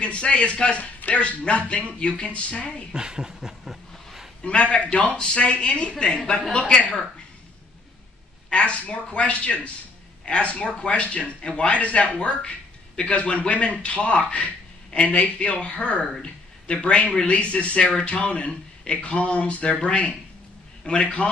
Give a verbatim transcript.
can say is because there's nothing you can say. As a matter of fact, don't say anything, but look at her. Ask more questions. Ask more questions. And why does that work? Because when women talk and they feel heard, the brain releases serotonin. It calms their brain. And when it calms